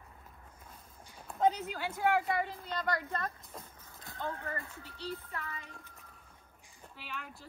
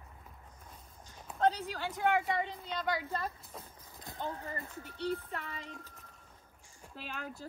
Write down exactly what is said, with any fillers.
But as you enter our garden, we have our ducks over to the east side. They are just